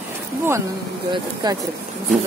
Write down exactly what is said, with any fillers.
Вон этот катер.